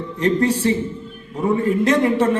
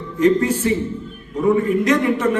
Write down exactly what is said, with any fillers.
A P Singh म्हणून Indian international